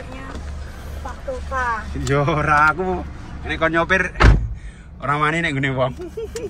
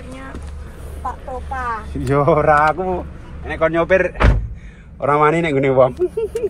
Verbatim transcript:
Pak Pota. Yo ora aku. Nek kon nyopir ora wani nek ngene wong.